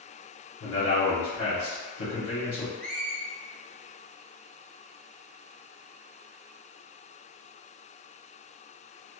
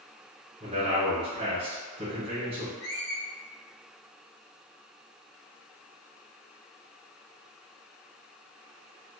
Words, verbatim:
When that hour was past, the conveyance of